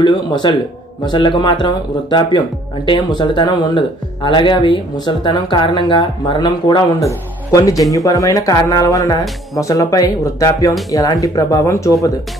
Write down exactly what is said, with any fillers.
మొసళ్ళు మొసళ్ళకు మాత్రం వృద్ధాప్యం అంటే ముసలితనం ఉండదు. అలాగే అవి ముసలితనం కారణంగా మరణం కూడా ఉండదు. కొన్ని జన్యుపరమైన కారణాల వలన మొసళ్ళపై వృద్ధాప్యం ఎలాంటి ప్రభావం చూపదు.